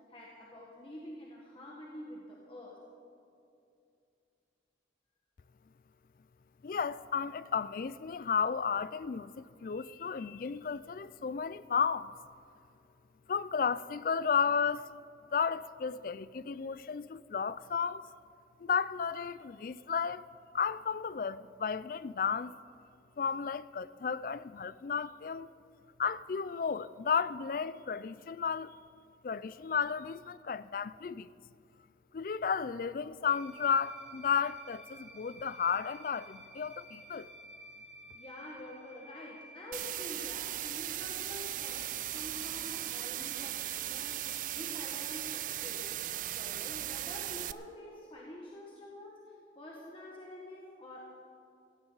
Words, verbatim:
and about living in harmony with the earth. Yes, and it amazed me how art and music flows through Indian culture in so many forms. From classical ragas that express delicate emotions to folk songs that narrate rich life, and from the vi- vibrant dance form like Kathak and Bharatanatyam, and few more that blend tradition mal- tradition melodies with contemporary beats. Create a living soundtrack that touches both the heart and the identity of the people. Yeah, you're uh, right. I think that Indian culture can come from a balance of strength, resilience, and faith. So, whether people face financial struggles, personal challenges, or